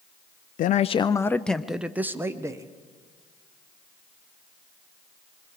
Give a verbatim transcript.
then I shall not attempt it at this late day.